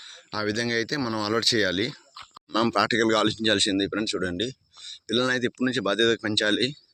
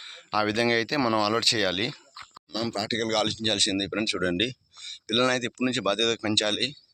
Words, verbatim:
ఆ విధంగా అయితే మనం అలవాటు చేయాలి. మనం ప్రాక్టికల్గా ఆలోచించాల్సింది ఫ్రెండ్స్. చూడండి, పిల్లల్ని అయితే ఇప్పటి నుంచి బాధ్యతగా పెంచాలి.